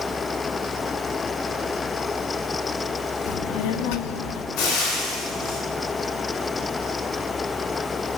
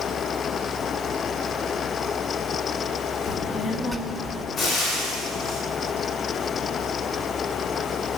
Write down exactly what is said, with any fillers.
Ayan na.